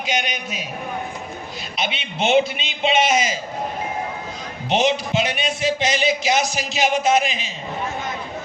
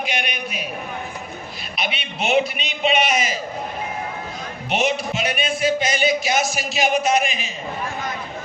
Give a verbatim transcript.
कह रहे थे, अभी वोट नहीं पड़ा है, वोट पड़ने से पहले क्या संख्या बता रहे हैं?